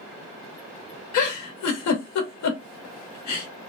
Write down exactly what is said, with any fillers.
(no speech)